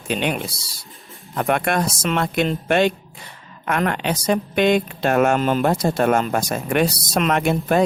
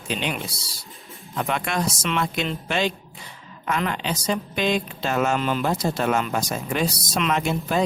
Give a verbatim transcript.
in English. Apakah semakin baik anak S M P dalam membaca dalam bahasa Inggris? Semakin baik